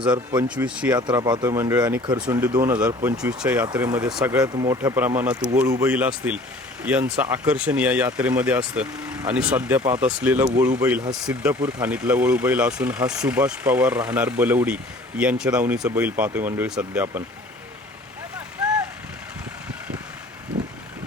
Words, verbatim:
हजार पंचवीसची यात्रा पाहतोय मंडळी आणि खरसुंडी दोन हजार पंचवीसच्या यात्रेमध्ये सगळ्यात मोठ्या प्रमाणात वळू बैल असतील यांचं आकर्षण या यात्रेमध्ये असतं। आणि सध्या पाहत असलेला वळू बैल हा सिद्धपूर खाणीतला वळू बैल असून हा सुभाष पवार राहणार बलवडी यांच्या दावणीचा बैल पाहतोय मंडळी सध्या आपण।